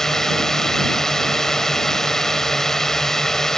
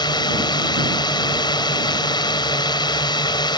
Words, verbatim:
(no speech)